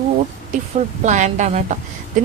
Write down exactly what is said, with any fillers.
Beautiful plant ആണ് കേട്ടോ.